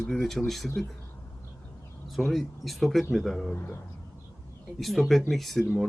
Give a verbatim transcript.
de çalıştırdık. Sonra istop etmedi araba bir daha. Etmedi. İstop etmek istedim orada.